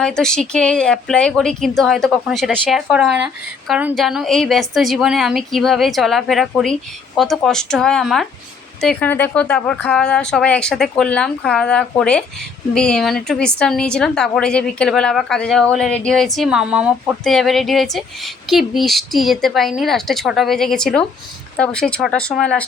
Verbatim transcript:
হয়তো শিখে অ্যাপ্লাই করি, কিন্তু হয়তো কখনো সেটা শেয়ার করা হয় না। কারণ জানো এই ব্যস্ত জীবনে আমি কিভাবে চলাফেরা করি, কত কষ্ট হয় আমার। তো এখানে দেখো তারপর খাওয়া দাওয়া সবাই একসাথে করলাম, খাওয়া দাওয়া করে মানে একটু বিশ্রাম নিয়েছিলাম। তারপরে যে বিকেলবেলা আবার কাজে যাওয়া বলে রেডি হয়েছি, মামাও পড়তে যাবে রেডি হয়েছে। কি বৃষ্টি, যেতে পারিনি, লাস্টে ছটা বেজে গেছিলো। তারপর সেই ছটার সময় লাস্ট